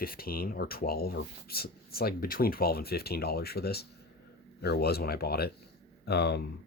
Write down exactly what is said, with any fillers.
fifteen or twelve, or it's like between twelve and fifteen dollars for this. There it was when I bought it. Um,